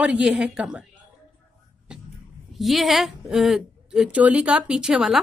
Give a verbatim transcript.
और ये है कमर। ये है चोली का पीछे वाला